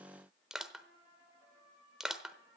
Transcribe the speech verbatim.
(no speech)